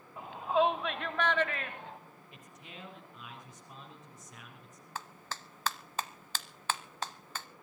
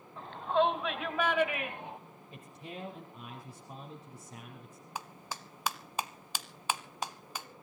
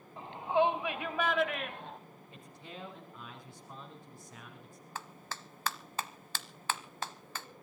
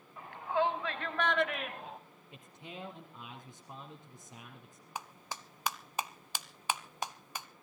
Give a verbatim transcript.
Oh, the humanities! Its tail and eyes responded to the sound of its